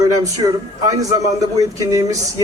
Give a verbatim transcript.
önemsiyorum. Aynı zamanda bu etkinliğimiz